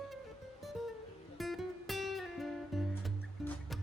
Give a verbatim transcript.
(no speech)